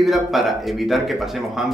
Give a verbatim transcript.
para evitar que pasemos hambre